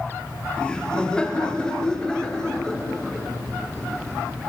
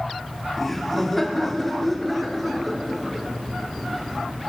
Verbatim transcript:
(no speech)